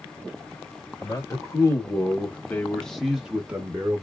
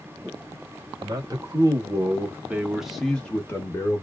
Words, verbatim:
About the cruel woe, they were seized with unbearable